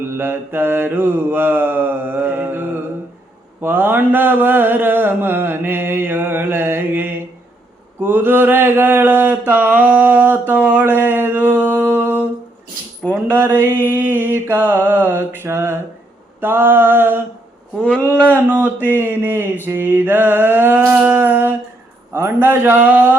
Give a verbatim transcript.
ತರುವಾರು ಪಾಂಡವರ ಮನೆಯೊಳಗೆ ಕುದುರೆಗಳ ತಾತೊಳೆದು ಪುಂಡರೀಕಾಕ್ಷ ತಾ ಹುಲ್ಲನ್ನು ತಿನ್ನಿಸಿದ ಅಂಡಜಾ